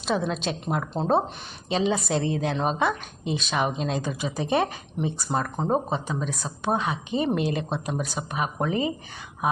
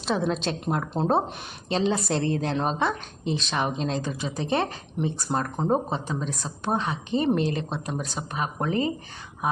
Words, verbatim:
ಅದನ್ನು ಚೆಕ್ ಮಾಡಿಕೊಂಡು ಎಲ್ಲ ಸರಿ ಇದೆ ಅನ್ನುವಾಗ ಈ ಶಾವಿಗೆನ ಇದ್ರ ಜೊತೆಗೆ ಮಿಕ್ಸ್ ಮಾಡಿಕೊಂಡು ಕೊತ್ತಂಬರಿ ಸೊಪ್ಪು ಹಾಕಿ ಮೇಲೆ ಕೊತ್ತಂಬರಿ ಸೊಪ್ಪು ಹಾಕ್ಕೊಳ್ಳಿ.